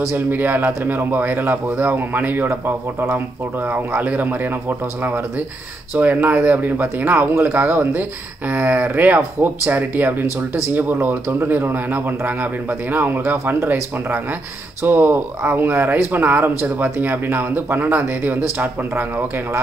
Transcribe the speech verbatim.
Social media எல்லாத்துலேயுமே ரொம்ப வைரலாக போகுது. அவங்க மனைவியோட ப ஃபோட்டோலாம் போட்டு அவங்க அழுகிற மாதிரியான ஃபோட்டோஸ்லாம் வருது. ஸோ என்ன ஆகுது அப்படின்னு பார்த்தீங்கன்னா, அவங்களுக்காக வந்து ரே ஆஃப் ஹோப் சேரிட்டி அப்படின்னு சொல்லிட்டு சிங்கப்பூரில் ஒரு தொண்டு நிறுவனம் என்ன பண்ணுறாங்க அப்படின்னு பார்த்தீங்கன்னா, அவங்களுக்காக ஃபண்ட் ரைஸ் பண்ணுறாங்க. ஸோ அவங்க ரைஸ் பண்ண ஆரம்பித்தது பார்த்தீங்க அப்படின்னா வந்து பன்னெண்டாம் தேதி வந்து ஸ்டார்ட் பண்ணுறாங்க. ஓகேங்களா?